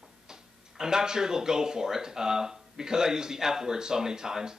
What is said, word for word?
I'm not sure they'll go for it uh, because I use the F word so many times.